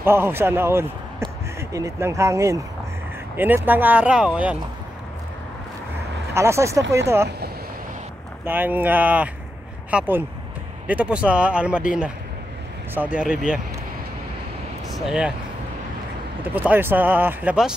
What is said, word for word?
Wow, sana all. Init ng hangin. Init ng araw. Ayan. Alas sais na po ito ha. Ng uh, hapon. Dito po sa Al Madinah, Saudi Arabia. So ayan. Dito po tayo sa labas.